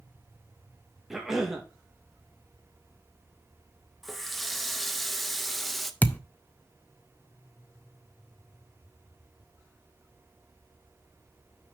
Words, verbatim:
(no speech)